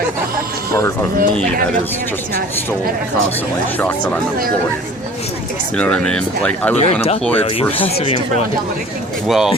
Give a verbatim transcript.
part of me that is just still constantly shocked that I'm employed. You know what I mean? Like, I was You're unemployed for... You have to be employed. Well,